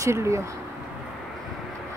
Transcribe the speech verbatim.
geçiriliyor.